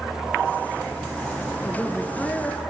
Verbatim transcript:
Good.